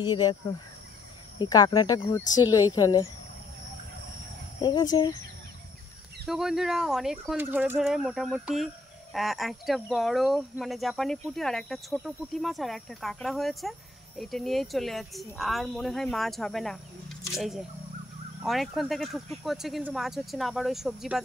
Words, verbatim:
এই যে দেখো এই কাঁকড়াটা ঘুরছিল এইখানে, ঠিক আছে। তো বন্ধুরা অনেকক্ষণ ধরে ধরে মোটামুটি একটা বড় মানে জাপানি পুঁটি আর একটা ছোট পুঁটি মাছ আর একটা কাঁকড়া হয়েছে, এটা নিয়েই চলে যাচ্ছি। আর মনে হয় মাছ হবে না, এই যে অনেকক্ষণ থেকে ঠুকঠুক করছে কিন্তু মাছ হচ্ছে না। আবার ওই সবজি